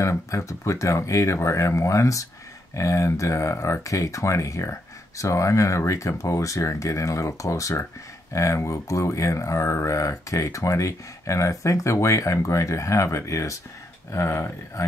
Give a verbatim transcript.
going to have to put down eight of our M ones and uh, our K twenty here. So I'm going to recompose here and get in a little closer, and we'll glue in our uh, K twenty. And I think the way I'm going to have it is uh, I